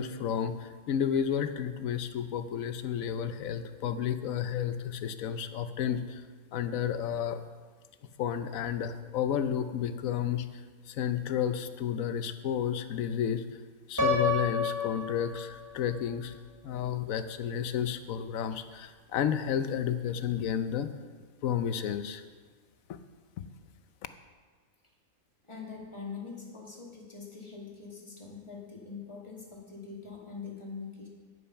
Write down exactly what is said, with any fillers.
from individual treatments to population level health. Public uh, health systems often under uh, fund and overlooked becomes central to the response disease surveillance contracts tracking uh, vaccinations programs and health education gain the promises. And that pandemics also teaches the healthcare system that the importance of the data and the communication